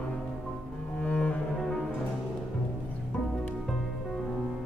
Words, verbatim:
(no speech)